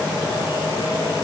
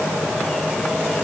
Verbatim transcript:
(no speech)